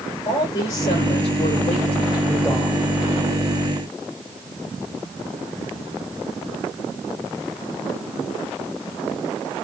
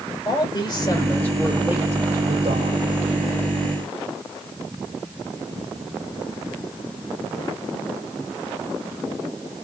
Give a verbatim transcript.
All these settlers were late to the dawn.